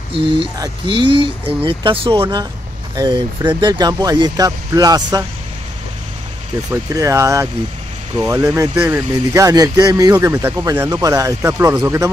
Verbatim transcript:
Y aquí en esta zona, eh, frente del campo, hay esta plaza que fue creada aquí. Probablemente me, me indica Daniel, que es mi hijo que me está acompañando para esta exploración que estamos